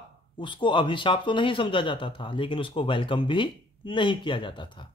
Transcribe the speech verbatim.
उसको अभिशाप तो नहीं समझा जाता था, लेकिन उसको वेलकम भी नहीं किया जाता था।